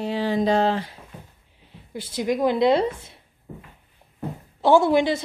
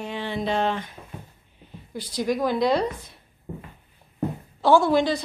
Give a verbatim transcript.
And uh, there's two big windows. All the windows